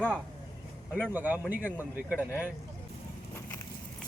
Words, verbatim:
allowed ಮಗ ಮನಿಗೆ ಹಂಗೆ ಬಂದ್ರು ಈ ಕಡೆನೆ